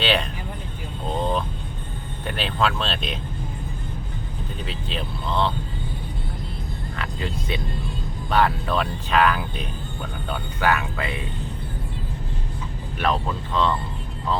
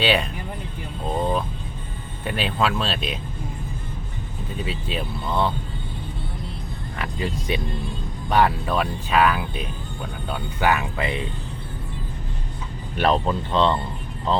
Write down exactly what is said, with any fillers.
เนี่ยโอ้แต่ในฮอนเมื่อดิมันจะไปเจียมอ๋อหัดหยุดเส้นบ้านดอนช้างดิวันดอนสร้างไปเหล่าพ้นทองอ๋อ